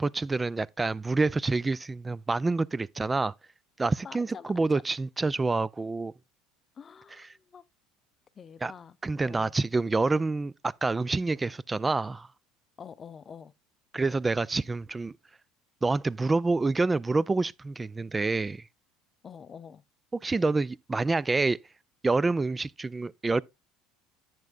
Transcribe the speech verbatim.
스포츠들은 약간 물에서 즐길 수 있는 많은 것들이 있잖아. 나 맞아, 스킨스쿠버도 맞아. 진짜 좋아하고. 야, 대박. 근데 나 어, 지금 여름, 아까 음식 얘기했었잖아. 어, 어, 어. 그래서 내가 지금 좀 너한테 물어보, 의견을 물어보고 싶은 게 있는데, 어, 어. 혹시 너는 이- 만약에 여름 음식 중, 여,